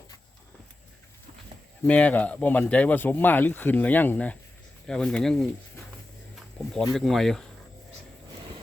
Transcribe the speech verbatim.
แม่ก็บ่มั่นใจว่าสมมาหรือขึ้นหรือยังนะแต่เพิ่นก็ยังผอมๆจักหน่อยอยู่